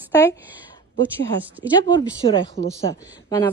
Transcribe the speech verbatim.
هستی با چی هست اینجا بار بسیار خلاصه من